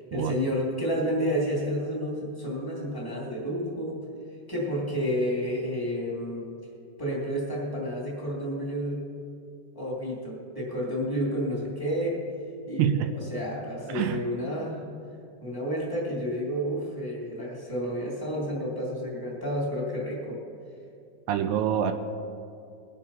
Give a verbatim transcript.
El Wow. señor que las vendía decía es que esas son, unos- son unas empanadas de lujo, que porque, em, por ejemplo, están empanadas de cordon bleu, ojito, de cordon bleu con no sé qué, y, o sea, parce, una, una vuelta que yo digo, uff, la gastronomía está avanzando a pasos agigantados, pero qué rico. Algo,